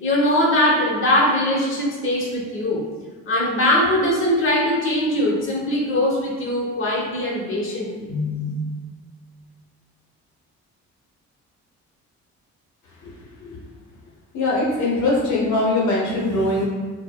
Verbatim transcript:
You know that that relationship stays with you. And bamboo doesn't try to change you, it simply grows with you quietly and patiently. Yeah, it's interesting how you mentioned growing